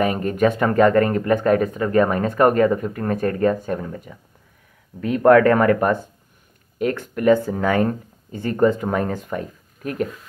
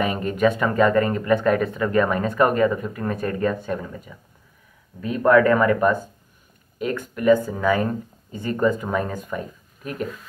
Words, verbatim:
आएंगे, जस्ट हम क्या करेंगे, प्लस का एट इस तरफ गया माइनस का हो गया, तो फिफ्टीन में से एट गया सेवन बचा। बी पार्ट है हमारे पास x plus nine is equals to minus five, ठीक है।